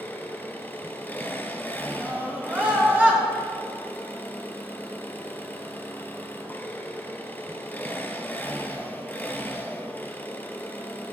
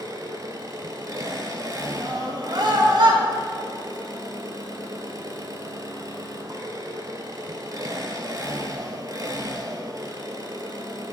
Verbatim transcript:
(no speech)